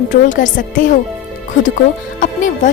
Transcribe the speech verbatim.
control कर सकते हो, खुद को अपने वश